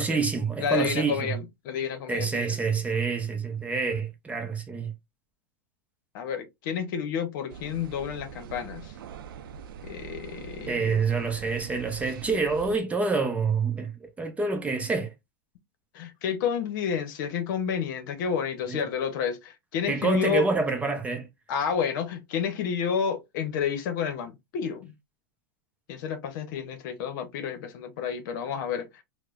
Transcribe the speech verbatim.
conocidísimo, es La Divina conocidísimo. Comedia, la Divina Sí, Comedia, sí, sí. sí, sí, sí, sí, sí, claro que sí. A ver, ¿quién escribió Por quién doblan las campanas? Eh, Eh, yo lo sé, sé, lo sé. Che, hoy todo, hoy todo lo que sé. Qué coincidencia, qué conveniente, qué bonito, ¿cierto? El otro es, ¿quién Que conste que vos escribió? la preparaste, ¿eh? Ah, bueno, ¿quién escribió Entrevista con el vampiro? ¿Quién se las pasa escribiendo entrevistando vampiros y empezando por ahí? Pero vamos a ver.